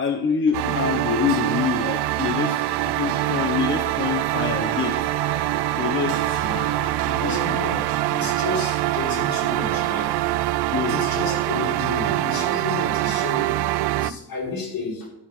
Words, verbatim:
I really have a way to believe that they just they just point fire again. They just it's just it's a strange. It's just I wish they